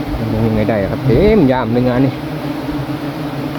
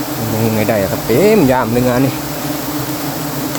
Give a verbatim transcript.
ยังไงได้ครับเต็มยามในงานนี่